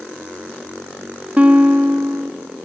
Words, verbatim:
(no speech)